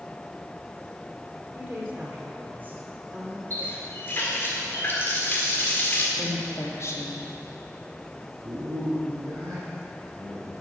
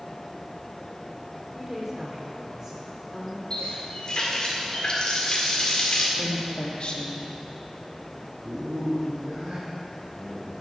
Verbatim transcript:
Infection.